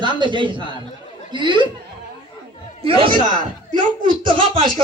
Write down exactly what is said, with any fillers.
জানতে চাই স্যার কি স্যার কেউ উত্তর পাস